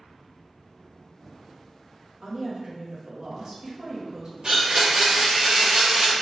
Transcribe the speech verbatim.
On the afternoon of the loss, before you close